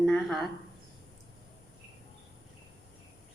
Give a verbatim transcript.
นะคะ